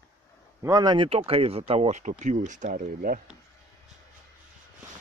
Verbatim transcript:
Но она не только из-за того, что пилы старые, да?